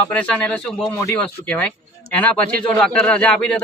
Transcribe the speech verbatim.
Operation એટલે શું બહુ મોટી વસ્તુ કહેવાય. એના પછી જો ડોક્ટર રજા આપી દે